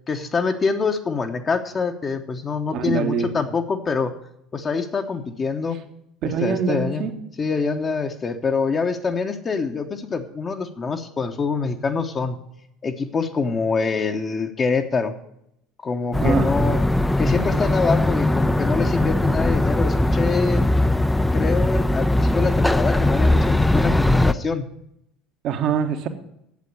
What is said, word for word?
que se está metiendo es como el Necaxa, que pues no, no tiene Ándale. mucho tampoco, pero pues ahí está compitiendo. Pero este, ahí este anda, año. ¿sí? Sí, ahí anda, este, pero ya ves, también este, el- yo pienso que uno de los problemas con el fútbol mexicano son equipos como el Querétaro, como que no, que siempre están abajo y como que no les invierte nada de dinero. Escuché, creo, al principio de la temporada que no había hecho ninguna contratación. Ajá, exacto.